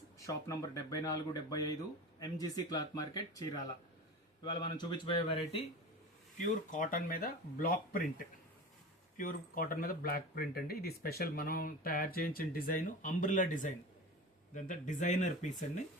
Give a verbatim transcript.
Shop number డెబ్బై నాలుగు డెబ్బై ఐదు ఎంజీసీ క్లాత్ మార్కెట్ చీరాల. ఇవాళ మనం చూపించబోయే వెరైటీ ప్యూర్ కాటన్ మీద బ్లాక్ ప్రింట్. ప్యూర్ కాటన్ మీద బ్లాక్ ప్రింట్ అండి. ఇది స్పెషల్ మనం తయారు చేయించిన డిజైన్ అంబ్రెల్లా డిజైన్. ఇదంతా డిజైనర్ పీస్ అండి.